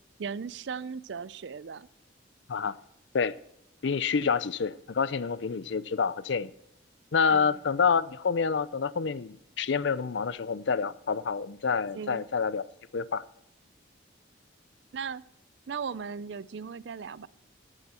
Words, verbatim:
人生哲学的。啊哈，对，比你虚长几岁，很高兴能够给你一些指导和建议。那等到你后面了，等到后面你时间没有那么忙的时候，我们再聊，好不好？我们再再再来聊这些规划。那那我们有机会再聊吧。